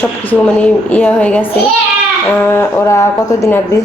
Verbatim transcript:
সব কিছু মানে ইয়ে হয়ে গেছে। ওরা কতদিন আর